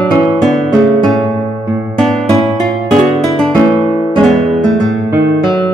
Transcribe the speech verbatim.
(no speech)